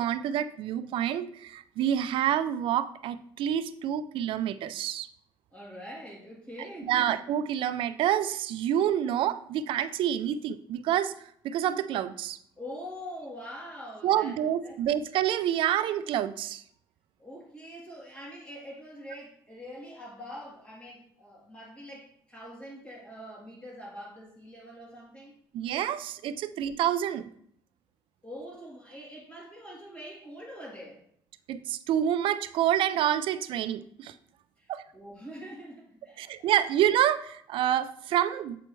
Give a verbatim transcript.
On to that viewpoint, we have walked at least two kilometers. All right. Okay. Yeah, two kilometers. You know, we can't see anything because because of the clouds. Oh, wow. So That bas- that's basically, we are in clouds. okay. So I mean, it, it was re- really above. I mean, uh, must be like thousand uh, meters above the sea level or something. Yes, it's a three thousand. Oh, so it, it must be also very cold over there. It's too much cold and also it's raining. Oh. Yeah, you know, uh, from